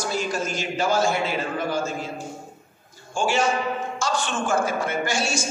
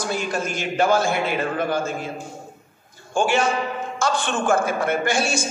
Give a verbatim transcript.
में ये कर लीजिए, डबल हेड एडर लगा देंगे। हो गया। अब शुरू करते हैं। पहली